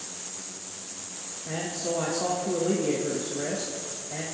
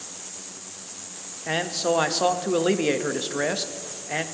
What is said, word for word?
And so I sought to alleviate her distress, and